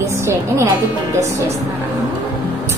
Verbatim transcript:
చేయండి. నేనైతే ఇప్పుడు గెస్ చేస్తున్నాను.